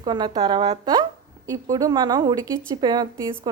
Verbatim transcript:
కొన్న తర్వాత ఇప్పుడు మనం ఉడికిచ్చి తీసుకున్న